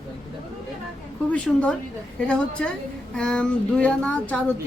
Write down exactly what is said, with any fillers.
খুবই সুন্দর। এটা হচ্ছে দুই আনা চার